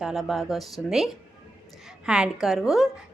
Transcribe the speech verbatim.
చాలా బాగా వస్తుంది. Hand curve